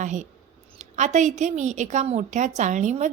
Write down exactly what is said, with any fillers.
आहे. आता इथे मी एका मोठ्या चाळणीमध्ये